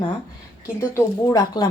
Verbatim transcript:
না, কিন্তু তবুও রাখলাম।